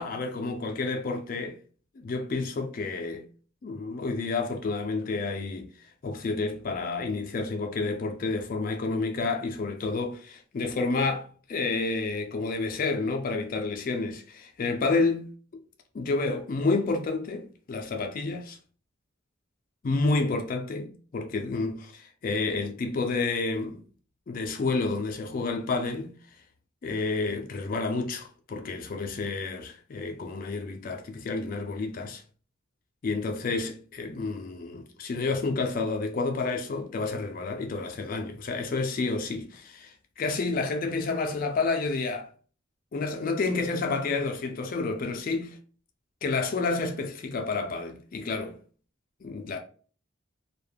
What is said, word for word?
A ver, como en cualquier deporte, yo pienso que mm, hoy día afortunadamente hay opciones para iniciarse en cualquier deporte de forma económica y sobre todo de forma eh, como debe ser, ¿no? Para evitar lesiones. En el pádel yo veo muy importante las zapatillas, muy importante porque mm, eh, el tipo de, de suelo donde se juega el pádel eh, resbala mucho, porque suele ser eh, como una hierbita artificial y unas bolitas. Y entonces, eh, mm, si no llevas un calzado adecuado para eso, te vas a resbalar y te van a hacer daño. O sea, eso es sí o sí. Casi la gente piensa más en la pala, yo diría, unas, no tienen que ser zapatillas de doscientos euros, pero sí que la suela sea específica para pádel. Y claro, la